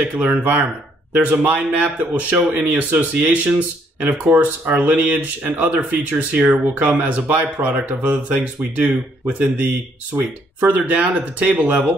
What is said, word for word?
particular environment. There's a mind map that will show any associations, and of course our lineage and other features here will come as a byproduct of other things we do within the suite. Further down at the table level,